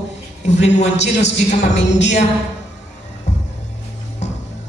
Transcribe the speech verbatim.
Evelyn Wanjiru sijui kama ameingia.